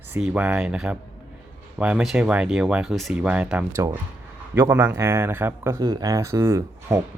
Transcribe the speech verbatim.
สี่ y นะครับ y ไม่ใช่ y เดียว y คือ สี่ y ตามโจทย์ยกกำลัง r นะครับก็คือ r คือหก